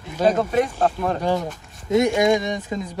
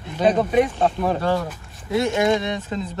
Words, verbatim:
tego prince, moro. Dobra. I elegancko